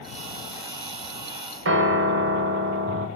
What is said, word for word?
(no speech)